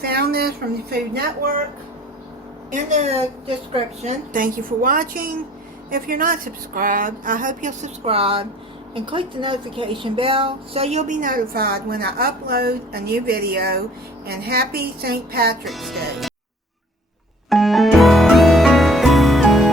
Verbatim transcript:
Found this from the Food Network in the description. Thank you for watching. If you're not subscribed, I hope you'll subscribe and click the notification bell so you'll be notified when I upload a new video. And happy Saint Patrick's Day.